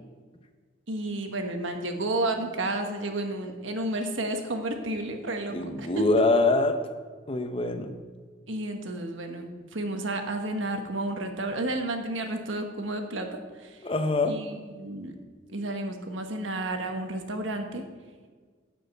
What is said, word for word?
Y bueno, el man llegó a mi casa, llegó en un, en un Mercedes convertible, re loco. What? Muy bueno. Y entonces, bueno, fuimos a, a cenar como a un restaurante. O sea, el man tenía resto de- como de plata. Ajá. Y, y salimos como a cenar a un restaurante.